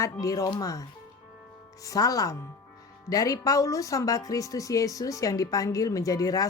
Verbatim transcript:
di Roma. Salam dari Paulus hamba Kristus Yesus yang dipanggil menjadi rasul